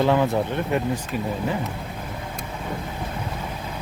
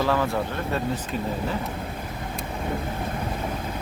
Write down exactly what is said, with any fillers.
खोलामा झरेर फेरि निस्किने होइन।